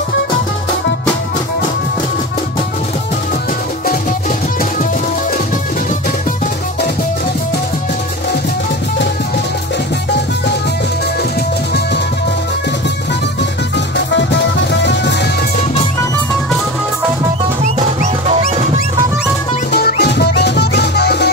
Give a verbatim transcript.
(no speech)